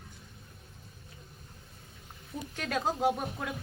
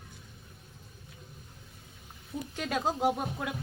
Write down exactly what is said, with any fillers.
ফুটছে দেখো, গপ গপ করে